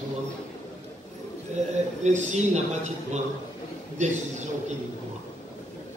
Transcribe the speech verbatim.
Et s'il n'a pas de point, décision qui nous prend.